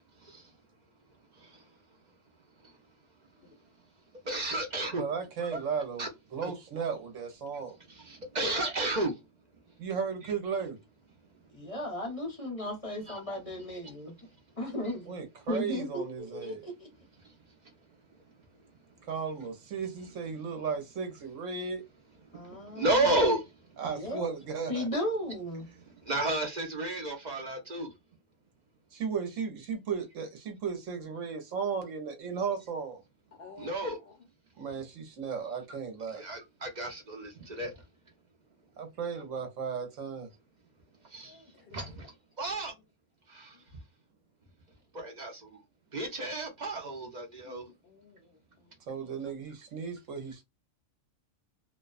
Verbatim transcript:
Well, I can't lie though. Glow snapped with that song. You heard the Cook Lady? Yeah, I knew she was gonna say something about that nigga. Went crazy on his ass. Call him a sissy, say he look like Sexy Red. Um, no! I yeah, swear to God. He do. Now her Sexy Red gonna fall out too. She went, she she put that she put Sexy Red song in the in her song. No. Man, she snapped. I can't lie. I, I got to go listen to that. I played it about five times. Oh! Bro, I got some bitch ass potholes out there, ho. Told that nigga he sneezed, but he